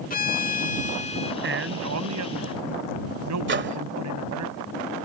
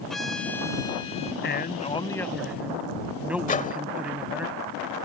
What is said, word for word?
And on the other hand, no one can put in a better